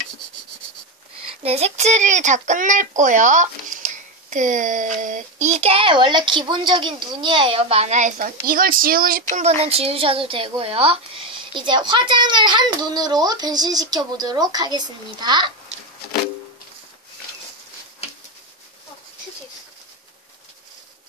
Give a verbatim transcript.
네, 색칠이 다 끝냈고요. 그 이게 원래 기본적인 눈이에요, 만화에선. 이걸 지우고 싶은 분은 지우셔도 되고요. 이제 화장을 한 눈으로 변신시켜 보도록 하겠습니다.